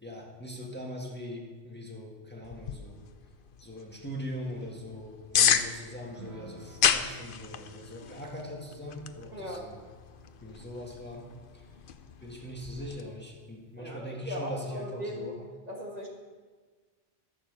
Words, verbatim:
ja, nicht so damals wie, wie so, keine Ahnung, so, so im Studium oder so, wenn man so zusammen so, ja, so, so, so geackert hat zusammen, oder ja. Wie sowas war, bin ich mir nicht so sicher. Ich, manchmal ja, denke ich ja, schon, dass ich einfach so... Das ist